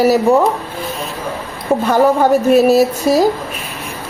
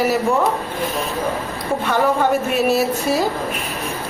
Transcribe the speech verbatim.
নেব। খুব ভালোভাবে ধুয়ে নিয়েছি।